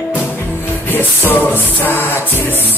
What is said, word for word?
His soul is tied to the